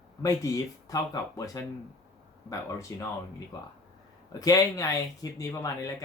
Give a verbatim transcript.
ไม่ดีฟเท่ากับเวอร์ชันแบบออริจินอลอย่างนี้ดีกว่าโอเคไงคลิปนี้ประมาณนี้แล้วกัน